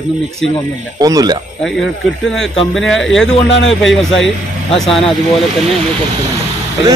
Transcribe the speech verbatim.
Mixing ഒന്നുമില്ല ഒന്നുമില്ല കിട്ടുന്ന കമ്പനി ഏതുകൊണ്ടാണ് ഫേമസ് ആയി ആ സാധനം അതുപോലെ തന്നെ നമ്മൾ കൊടുക്കുന്നുണ്ട്. അത്